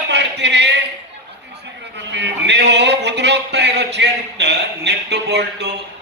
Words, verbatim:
ಮಾಡ್ತೀರಿ ನೀವು? ಉದುರೋಗ್ತಾ ಇರೋ ಚೇರ್ ನೆಟ್ಟು ಬೋಲ್ಟು